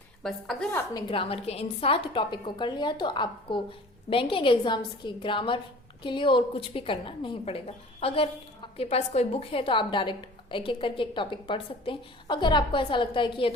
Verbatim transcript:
बस अगर आपने ग्रामर के इन सात टॉपिक को कर लिया तो आपको बैंकिंग एग्जाम्स की ग्रामर के लिए और कुछ भी करना नहीं पड़ेगा। अगर आपके पास कोई बुक है तो आप डायरेक्ट एक एक करके एक टॉपिक पढ़ सकते हैं। अगर आपको ऐसा लगता है कि ये